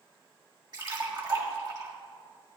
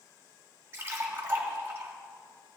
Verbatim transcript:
(no speech)